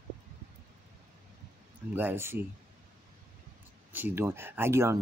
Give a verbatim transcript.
I'm glad to see she's doing. I get on